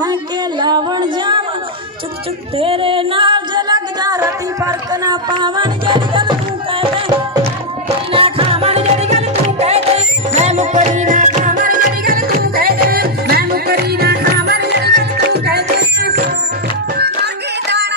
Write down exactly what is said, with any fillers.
के लावण जावा चुक चुक तेरे नाल जे लग जा राती फर्क ना पावन जेड़ी गल तू कह दे ना खावन जेड़ी गल तू कह दे मैं मुकरी ना खावन जेड़ी गल तू कह दे मैं मुकरी ना खावन जेड़ी गल तू कह दे